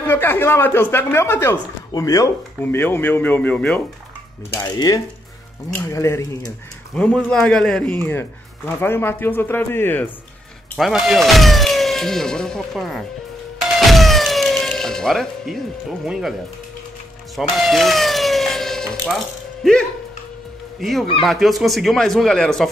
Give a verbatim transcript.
meu carrinho lá, Matheus. Pega o meu, Matheus. O meu, o meu, o meu, o meu, o meu, o meu. Me dá aí. Vamos lá, galerinha. Vamos lá, galerinha. Lá vai o Matheus outra vez. Vai, Matheus. Ih, agora o papai. Agora? Ih, tô ruim, galera. Só o Matheus. Opa. Ih! Ih, o Matheus conseguiu mais um, galera. Só